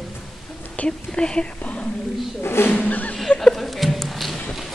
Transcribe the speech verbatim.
Give me the hairball. That's okay.